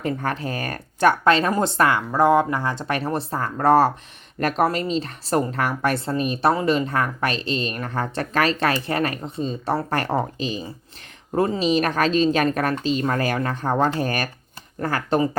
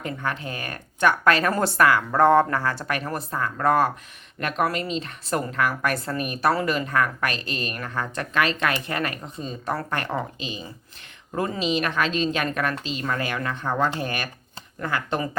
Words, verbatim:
เป็นพระแท้จะไปทั้งหมดสามรอบนะคะจะไปทั้งหมดสามรอบแล้วก็ไม่มีส่งทางไปรษณีย์ต้องเดินทางไปเองนะคะจะใกล้ไกลแค่ไหนก็คือต้องไปออกเองรุ่นนี้นะคะยืนยันการันตีมาแล้วนะคะว่าแท้รหัสตรง